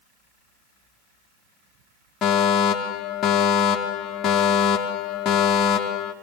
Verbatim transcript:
(no speech)